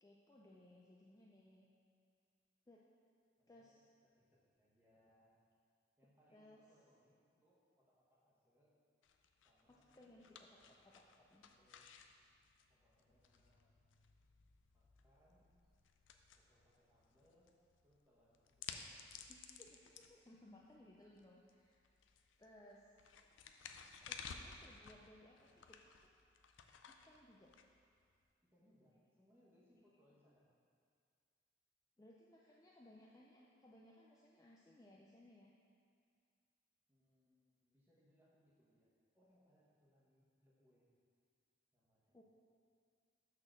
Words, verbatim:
kepo deh jadinya deh. Terus Makanya terus searching-searching aja. Yang paling terus favorit itu kotak-kotak kase sama aku pengen sih kotak-kotak kase, foto-fotonya sama makan, terus pakai sambal, terus tambah sambil makan gitu dong. Terus terus ini terbuat dari apa sih? Ikan juga. Ikan juga. Semuanya udah seafood loh di sana. Berarti makannya kebanyakannya kebanyakan rasanya asin ya di sana ya? Hmm, bisa dibilang gitu ya. Oh, ada satu lagi, ada kue namanya.